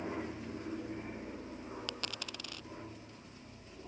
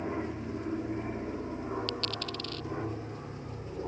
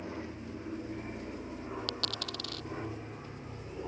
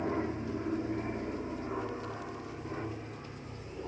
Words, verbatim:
(no speech)